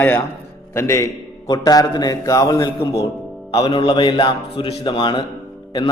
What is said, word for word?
തൻ്റെ കൊട്ടാരത്തിന് കാവൽ നിൽക്കുമ്പോൾ അവനുള്ളവയെല്ലാം സുരക്ഷിതമാണ്.